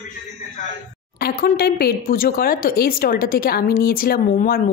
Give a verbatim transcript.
এখন টাইম পেট পুজো করা। তো এই স্টলটা থেকে আমি নিয়েছিলাম মোমো আর